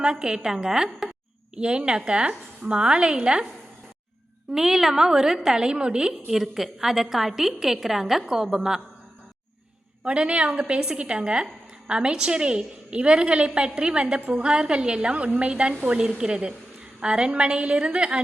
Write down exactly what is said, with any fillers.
கேட்டாங்க. ஏன்னாக்க மாலையில் நீளமாக ஒரு தலைமுடி இருக்குது, அதை காட்டி கேட்குறாங்க கோபமாக. உடனே அவங்க பேசிக்கிட்டாங்க, அமைச்சரே, இவர்களை பற்றி வந்த புகார்கள் எல்லாம் உண்மைதான் போலிருக்கிறது. அரண்மனையிலிருந்து